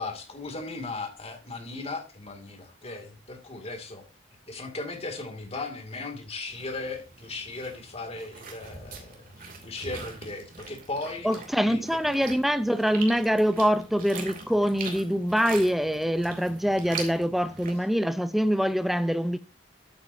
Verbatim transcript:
Ah, scusami, ma eh, Manila è Manila, ok? Per cui adesso, e francamente adesso non mi va nemmeno di uscire, di uscire, di fare il, eh, di uscire dal gate, perché poi... Oh, cioè non c'è una via di mezzo tra il mega aeroporto per ricconi di Dubai e, e la tragedia dell'aeroporto di Manila? Cioè se io mi voglio prendere un biglietto